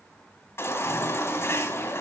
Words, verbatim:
(no speech)